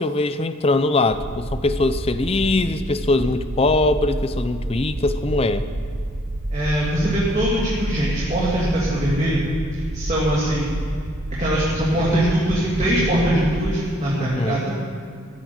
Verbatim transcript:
eu vejo entrando lá? Tipo, são pessoas felizes, pessoas muito pobres, pessoas muito ricas, como é? É, você vê todo tipo de gente. Os portas de Cassino Vermelho são assim, aquelas são portas duplas, três portas duplas na Terra.